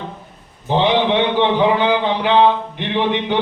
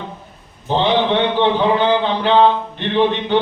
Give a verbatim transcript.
ভয়াবহ ধরনের আমরা দীর্ঘদিন ধরে